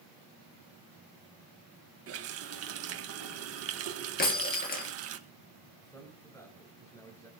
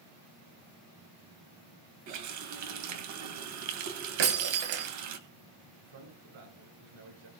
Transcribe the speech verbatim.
From the basket is now ejected.